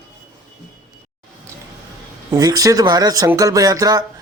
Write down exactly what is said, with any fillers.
વિકસિત ભારત સંકલ્પ યાત્રા